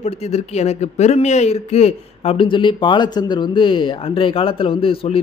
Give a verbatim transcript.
படுத்தியதற்கு எனக்கு பெருமையாக இருக்குது அப்படின்னு சொல்லி பாலச்சந்தர் வந்து அன்றைய காலத்தில் வந்து சொல்லி